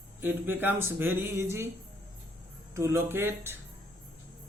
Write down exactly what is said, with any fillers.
it becomes very easy to locate